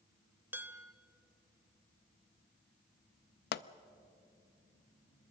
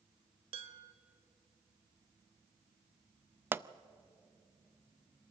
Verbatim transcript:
(no speech)